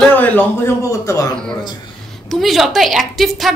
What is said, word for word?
লম্প jump করতে বারণ করেছে। তুমি যত অ্যাক্টিভ থাকবে